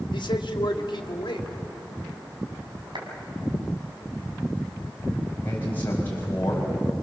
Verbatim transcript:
He said you were to keep awake. nineteen seventy-four.